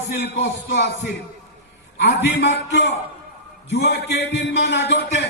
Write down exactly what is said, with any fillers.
আছিল, কষ্ট আছিল। আজি মাত্ৰ যোৱা কেইদিনমান আগতে